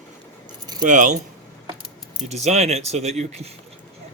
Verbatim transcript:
Well, you design it so that you can